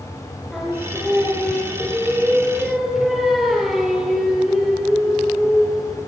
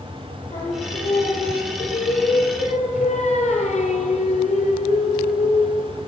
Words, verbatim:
(no speech)